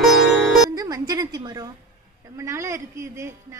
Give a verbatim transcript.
வந்து மஞ்சனத்தி மரம் ரொம்ப நாளாக இருக்குது இது.